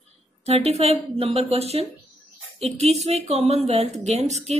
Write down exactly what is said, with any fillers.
thirty five number question, इक्कीसवें Commonwealth games के